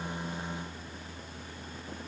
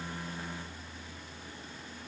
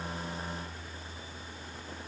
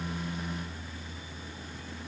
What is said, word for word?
(no speech)